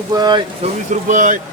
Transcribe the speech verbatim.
रुपये, सव्वीस रुपये,